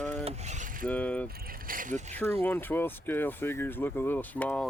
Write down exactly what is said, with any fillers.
The the true one twelfth scale figures look a little small